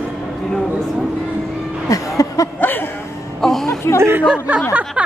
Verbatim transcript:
You know this one? Oh, you do know this one.